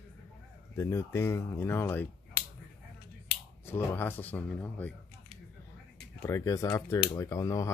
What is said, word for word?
the new thing, you know, like it's a little hassle-some, you know, like, but I guess after, like, I'll know how